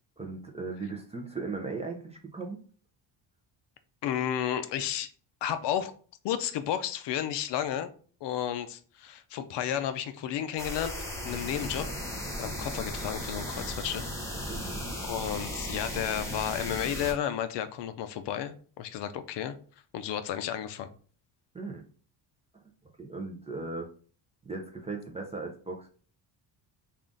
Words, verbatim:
Und äh, wie bist du zu M M A eigentlich gekommen? Mm, Ich habe auch kurz geboxt früher, nicht lange. Und vor ein paar Jahren habe ich einen Kollegen kennengelernt, in einem Nebenjob. Wir haben Koffer getragen für so ein Kreuzfahrtschiff. Und ja, der war M M A-Lehrer. Er meinte, ja, komm doch mal vorbei. Habe ich gesagt, okay. Und so hat es eigentlich angefangen. Hm. Okay. Und äh, jetzt gefällt es dir besser als Boxen?